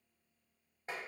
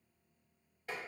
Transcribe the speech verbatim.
(no speech)